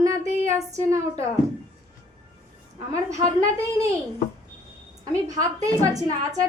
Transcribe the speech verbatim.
ভাবনাতেই আসছে না, ওটা আমার ভাবনাতেই নেই, আমি ভাবতেই পারছি না। আচার